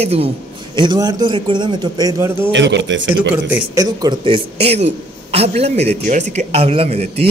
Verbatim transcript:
Edu, Eduardo, recuérdame tu Eduardo. Edu Cortés. Edu, Edu Cortés. Cortés. Edu Cortés. Edu, háblame de ti. Ahora sí que háblame de ti.